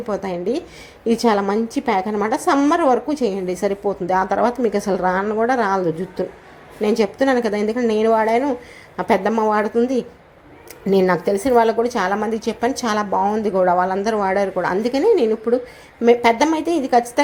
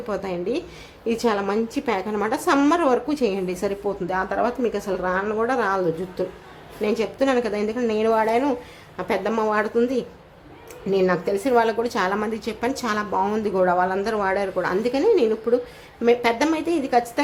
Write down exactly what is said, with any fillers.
పోతాయండి. ఇది చాలా మంచి ప్యాక్ అనమాట. సమ్మర్ వరకు చేయండి సరిపోతుంది. ఆ తర్వాత మీకు అసలు రాను కూడా రాదు జుట్టు. నేను చెప్తున్నాను కదా, ఎందుకంటే నేను వాడాను, ఆ పెద్దమ్మ వాడుతుంది, నేను నాకు తెలిసిన వాళ్ళకు కూడా చాలామందికి చెప్పాను, చాలా బాగుంది కూడా, వాళ్ళందరూ వాడారు కూడా. అందుకని నేను ఇప్పుడు పెద్దమ్మ అయితే ఇది ఖచ్చితంగా